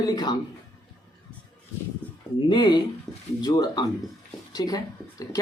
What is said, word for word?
लिखा ने जोड़ अन, ठीक है। तो क्या